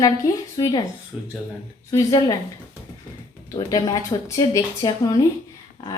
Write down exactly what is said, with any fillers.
আর কি Sweden Switzerland Switzerland তো এটা ম্যাচ হচ্ছে দেখছে এখন উনি